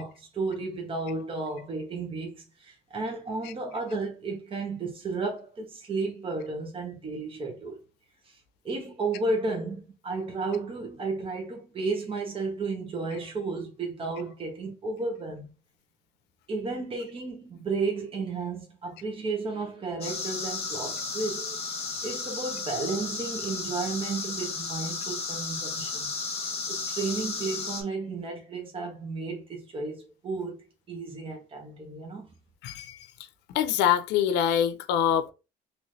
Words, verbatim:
story without uh, waiting weeks, and on the other it can disrupt sleep patterns and daily schedule. If overdone, i try to i try to pace myself to enjoy shows without getting overwhelmed. Even taking breaks enhanced appreciation of characters and plot twists. It's about balancing enjoyment with mindful consumption. Streaming platforms like Netflix have made this choice both easy and tempting, you know? Exactly, like uh